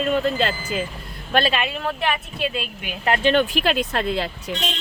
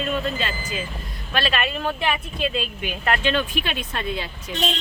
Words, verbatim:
মতন যাচ্ছে, বলে গাড়ির মধ্যে আছি কে দেখবে, তার জন্য ভিখারির সাজে যাচ্ছে।